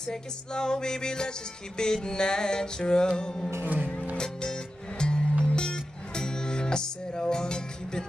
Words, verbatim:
Take it slow, baby, let's just keep it natural. I said I wanna keep it